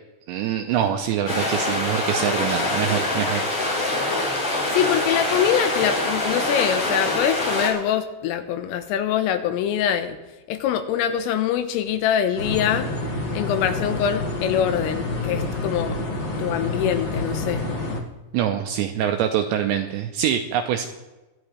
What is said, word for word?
Mm, no, sí, la verdad que sí, mejor que sea horneada, mejor, mejor. Sí, porque la comida, la- no sé, o sea, podés comer vos, la, com- hacer vos la comida, eh, es como una cosa muy chiquita del día en comparación con el orden, que es como tu ambiente, no sé. No, sí, la verdad totalmente. Sí, ah, pues.